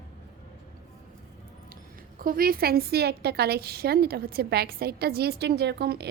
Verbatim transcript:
খুবই ফ্যান্সি একটা কালেকশন। এটা হচ্ছে ব্যাক সাইডটা, জিস্ট্রিং যেরকম